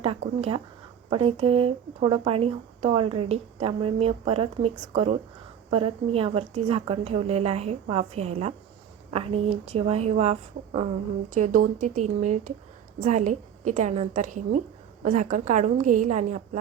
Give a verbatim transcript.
टाकून घ्या. पण इथे थोडं पाणी होतं ऑलरेडी, त्यामुळे मी परत मिक्स करून परत मी यावरती झाकण ठेवलेलं आहे वाफ यायला. आणि जेव्हा हे वाफ जे दोन ते तीन मिनिट झाले की त्यानंतर हे मी झाकण काढून घेईल आणि आपला